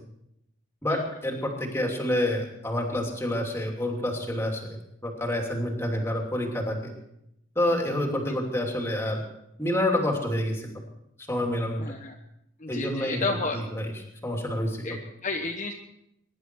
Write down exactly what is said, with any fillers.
But এরপর থেকে আসলে আমার ক্লাস চলে আসে, ওর ক্লাস চলে আসে। বা কারো অ্যাসাইনমেন্ট থাকে, কারো পরীক্ষা থাকে। তো এভাবে করতে, করতে আসলে আর মিলানোটা কষ্ট হয়ে গেছিল। সময় মিলানোটা। হ্যাঁ, হ্যাঁ। জি, জি, এইজন্যই এটাও হয়। আরকি ভাই সমস্যাটা এ হয়েছিল। ভাই এই জিনিস